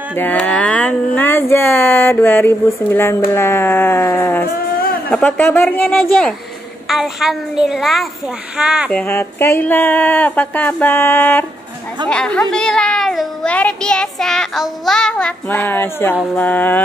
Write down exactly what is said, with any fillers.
Dan Najah dua ribu sembilan belas. Apa kabarnya Najah? Alhamdulillah sehat. Sehat. Kaila, apa kabar? Alhamdulillah luar biasa. Allahu Akbar. Masya Allah.